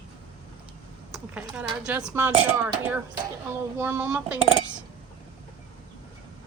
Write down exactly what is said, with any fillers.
Okay, gotta adjust my jar here. It's getting a little warm on my fingers.